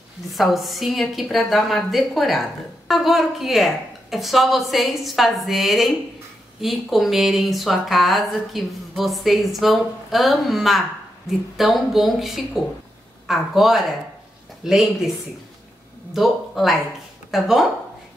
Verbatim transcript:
de salsinha aqui para dar uma decorada. Agora o que é? É só vocês fazerem e comerem em sua casa, que vocês vão amar de tão bom que ficou. Agora, lembre-se do like, tá bom?